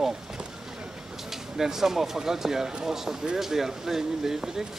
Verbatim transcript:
Then some of faculty are also there. They are playing in the evening.